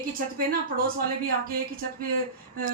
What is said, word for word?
एक ही छत पे ना पड़ोस वाले भी आके एक ही छत पे